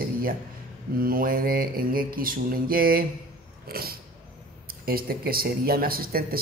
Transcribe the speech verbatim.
sería nueve en X, uno en Y. Este que sería mi asistente